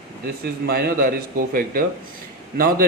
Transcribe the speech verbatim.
This is minor, that is cofactor. Now the